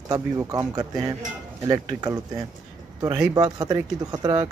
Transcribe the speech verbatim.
तब भी वो काम करते हैं, इलेक्ट्रिकल होते हैं। तो रही बात ख़तरे की, तो ख़तरा